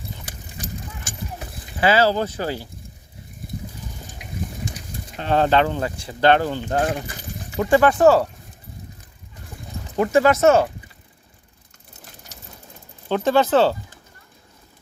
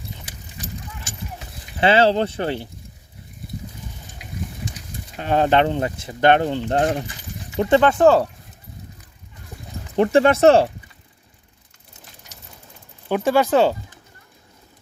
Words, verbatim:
হ্যাঁ অবশ্যই, দারুণ লাগছে, দারুণ দারুণ। উঠতে পারছো? উঠতে পারছো? উঠতে পারছো?